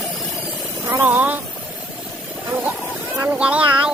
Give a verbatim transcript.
ನೋಡಿ ನಮ್ಮ ಗೆಳೆಯ